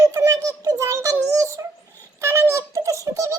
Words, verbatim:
তোমাকে একটু জলটা নিয়ে এসো, তাহলে আমি একটু তো শুতে